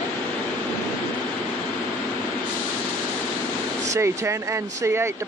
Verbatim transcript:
C ten and C eight